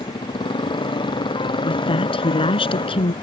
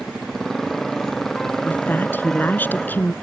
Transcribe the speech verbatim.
With that, he lashed at King